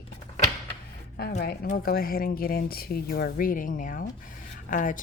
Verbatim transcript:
All right, and we'll go ahead and get into your reading now. Uh,